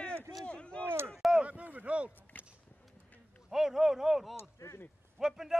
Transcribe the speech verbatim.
Hold, hold, hold. Hold, hold, hold. Weapon down.